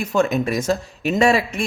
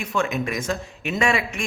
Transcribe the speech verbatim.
for entries indirectly